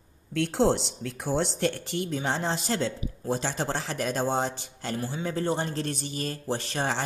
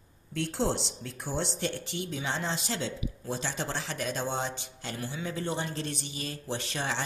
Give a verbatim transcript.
because because تأتي بمعنى سبب وتعتبر أحد الأدوات المهمة باللغة الإنجليزية والشائعة